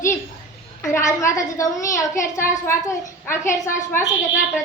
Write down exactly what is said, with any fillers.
जी राजमाता जदवनी अखेर चा श्वास अखेर चा श्वास घेता